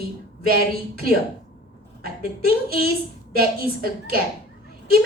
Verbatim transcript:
very clear. But the thing is, there is a gap.